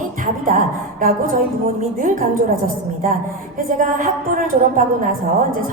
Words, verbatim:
답이다 라고 저희 부모님이 늘 강조를 하셨습니다. 그래서 제가 학부를 졸업하고 나서 이제